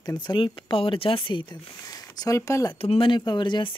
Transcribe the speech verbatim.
ಸ್ವಲ್ಪ ಪವರ್ ಜಾಸ್ತಿ ಐತೆ ಅದು, ಸ್ವಲ್ಪ ಅಲ್ಲ ತುಂಬಾ ಪವರ್ ಜಾಸ್ತಿ.